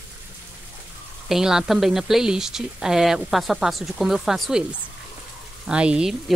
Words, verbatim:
Tem lá também na playlist é, o passo a passo de como eu faço eles. Aí eu